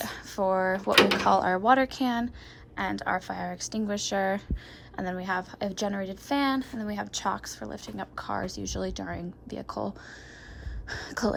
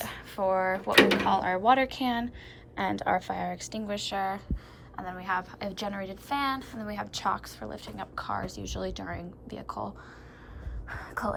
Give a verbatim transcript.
for what we call our water can and our fire extinguisher. And then we have a generated fan, and then we have chocks for lifting up cars, usually during vehicle collision.